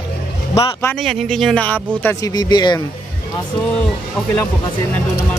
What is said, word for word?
Ba, paano yan? Hindi nyo naabutan si B B M? Ah, so, okay lang po kasi nandun naman